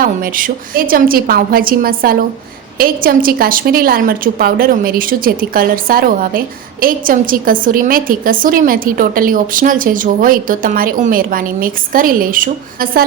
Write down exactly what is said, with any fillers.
ઉમેરશું. બે ચમચી પાઉંભાજી મસાલો, એક ચમચી કાશ્મીરી લાલ મરચું પાવડર ઉમેરીશું જેથી કલર સારો આવે. એક ચમચી કસૂરી મેથી. કસૂરી મેથી ટોટલી ઓપ્શનલ છે, જો હોય તો તમારે ઉમેરવાની. મિક્સ કરી લઈશું. મસાલા